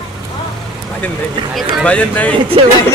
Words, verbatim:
Vaya नहीं, vaya नहीं।